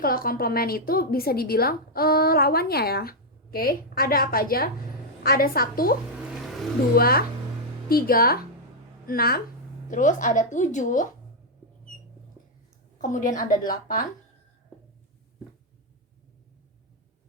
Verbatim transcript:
Kalau komplement itu bisa dibilang uh, lawannya ya. Oke, okay. Ada apa aja? Ada satu, dua, tiga, enam, terus ada tujuh, kemudian ada delapan,